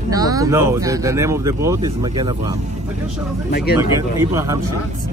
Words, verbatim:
No, no, no, the, the name of the boat is Magen Avraham. Magen Avraham. Abraham Ships.